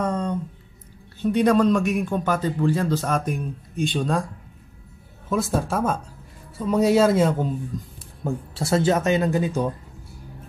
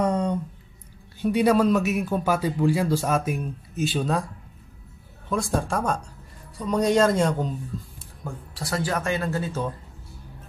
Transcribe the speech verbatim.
Uh, hindi naman magiging compatible yan do sa ating issue na holster, tama. So mangyayari niya kung magsasadya kayo ng ganito,